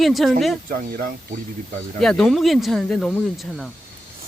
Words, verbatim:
괜찮은데? 청국장이랑 보리 비빔밥이랑. 야, 너무 괜찮은데? 너무 괜찮아.